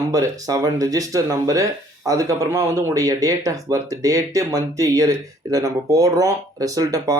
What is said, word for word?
Number, seven register number, அதுக்கப்புறமா வந்து உங்களுடைய date of birth, date, month, year, இதை நம்ம போடுறோம். ரிசல்ட்டை பா